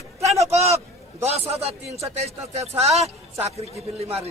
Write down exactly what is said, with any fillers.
Tanokok দশ হাজার তিনশো তেইশ টা চাকরি কি ফিল্লি মারি